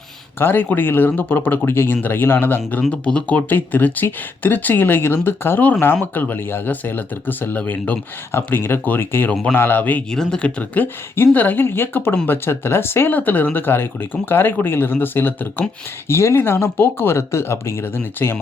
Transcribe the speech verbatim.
காரைக்குடியிலிருந்து புறப்படக்கூடிய இந்த ரயிலானது அங்கிருந்து புதுக்கோட்டை, திருச்சி, திருச்சியில் இருந்து கரூர், நாமக்கல் வழியாக சேலத்திற்கு செல்ல வேண்டும் அப்படிங்கிற கோரிக்கை ரொம்ப நாளாகவே இருந்துகிட்டு இருக்கு. இந்த ரயில் இயக்கப்படும் பட்சத்தில் சேலத்திலிருந்து காரைக்குடிக்கும், காரைக்குடியிலிருந்து சேலத்திற்கும் எளிதான போக்குவரத்து அப்படிங்கிறது நிச்சயமாக